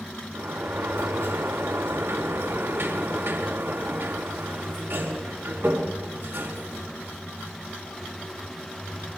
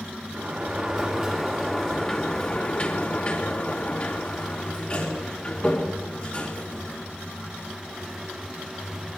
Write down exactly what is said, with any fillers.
(no speech)